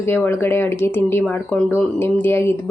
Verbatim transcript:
ಒಳಗಡೆ ಅಡುಗೆ ತಿಂಡಿ ಮಾಡಿಕೊಂಡು ನೆಮ್ಮದಿಯಾಗಿ ಇದ್ದು